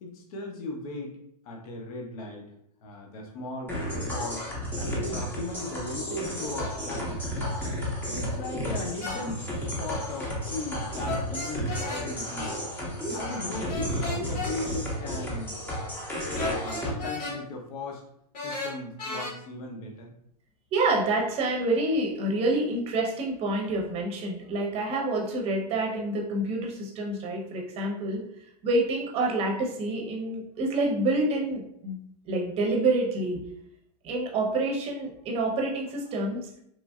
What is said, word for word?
It tells you wait at a red light. Uh, the small picture pause and the document the waiting flow of time. It's like a hidden spot of peace that you have with you. I don't know if you can. Sometimes with the fast system works even better. Yeah, that's a very a really interesting point you have mentioned. Like I have also read that in the computer systems, right? For example, waiting or latency in is like built in like deliberately in operation in operating systems.